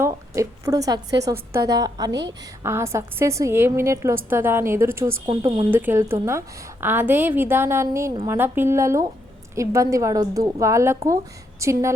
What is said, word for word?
ఎప్పుడు సక్సెస్ వస్తుందా అని, ఆ సక్సెస్ ఏ మినిట్లో వస్తుందా అని ఎదురు చూసుకుంటూ ముందుకెళ్తున్నా. అదే విధానాన్ని మన పిల్లలు ఇబ్బంది పడొద్దు, వాళ్ళకు చిన్న